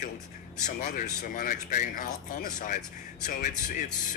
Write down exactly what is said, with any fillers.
killed some others, some unexplained homicides. So it's it's